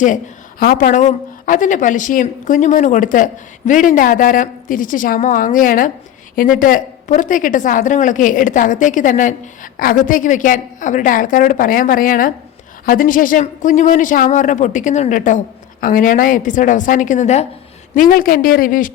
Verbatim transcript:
ആ പണവും അതിൻ്റെ പലിശയും കുഞ്ഞുമോന് കൊടുത്ത് വീടിൻ്റെ ആധാരം തിരിച്ച് ശ്യാമ വാങ്ങുകയാണ്. എന്നിട്ട് പുറത്തേക്കിട്ട സാധനങ്ങളൊക്കെ എടുത്ത് അകത്തേക്ക് തന്നെ അകത്തേക്ക് വെക്കാൻ അവരുടെ ആൾക്കാരോട് പറയാൻ പറയാണ്. അതിനുശേഷം കുഞ്ഞുമോന് ശ്യാമ പറഞ്ഞ പൊട്ടിക്കുന്നുണ്ട് കേട്ടോ. അങ്ങനെയാണ് എപ്പിസോഡ് അവസാനിക്കുന്നത്. നിങ്ങൾക്ക് എൻ്റെ റിവ്യൂ